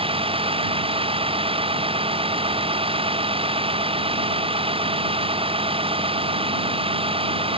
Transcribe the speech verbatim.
(no speech)